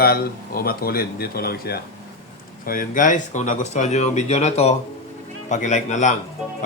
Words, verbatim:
o matulid, dito lang siya. So yun guys, kung nagustuhan nyo yung video na to, paki-like na lang.